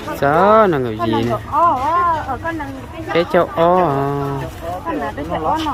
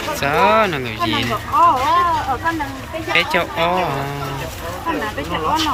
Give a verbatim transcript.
sao nó người gì nè bé cho o